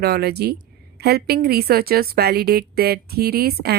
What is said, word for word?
methodology, helping researchers validate their theories and